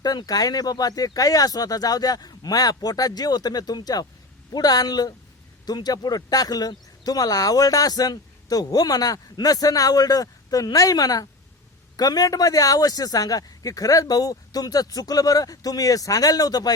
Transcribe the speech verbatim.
वाटतं काय नाही बाबा, ते काही असो आता जाऊ द्या. माया पोटात जे होतं मी तुमच्या पुढं आणलं, तुमच्या पुढं टाकलं. तुम्हाला आवडलं असन तर हो म्हणा, नसन आवडलं तर नाही म्हणा. कमेंटमध्ये अवश्य सांगा की खरंच भाऊ तुमचं चुकलं बरं, तुम्ही हे सांगायला नव्हतं पाहिजे.